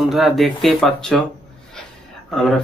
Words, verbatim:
বন্ধুরা দেখতেই পাচ্ছ আমরা